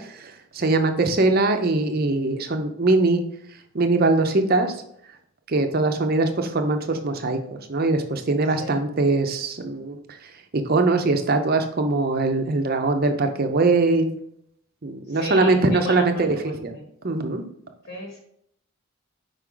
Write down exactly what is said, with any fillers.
Se llama tesela y, y son mini, mini baldositas que todas unidas pues forman sus mosaicos, ¿no? Y después tiene bastantes um, iconos y estatuas como el, el dragón del Parque Güell, no solamente, no solamente edificios. Uh-huh.